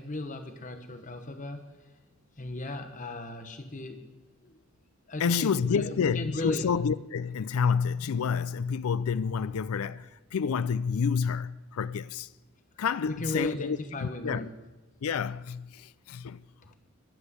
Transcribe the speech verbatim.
I really love the character of Elphaba, and yeah, uh, she did. I And she think was uh, we gifted. can She was really. so gifted and talented. She was, and people didn't want to give her that. People wanted to use her, her gifts. Kind We of the can really same thing with identify with yeah. her. Yeah.